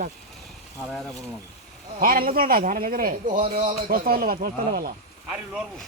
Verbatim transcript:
আরে আরে বললাম আর আলো তো না ধার মেজরে পোস্ট হলো বা পোস্ট হলো वाला আরে লরবো